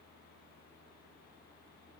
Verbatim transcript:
(no speech)